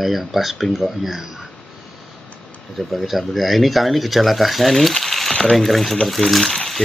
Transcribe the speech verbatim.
yang pas bengkoknya. Coba kita beri. Ini kalau ini gejala khasnya ini kering-kering seperti ini.